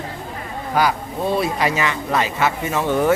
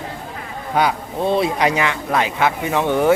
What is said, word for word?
ผักโอ้ยอัญญะหลายคักพี่น้องเอ๋ย